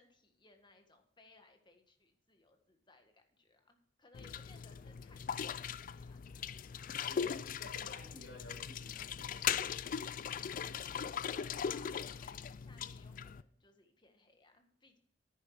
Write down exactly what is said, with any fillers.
体验那一种飞来飞去、自由自在的感觉啊，可能也不见得是看。下面有可能就是一片黑暗，毕